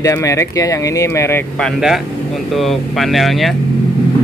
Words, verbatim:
Beda merek ya, yang ini merek Panda untuk panelnya.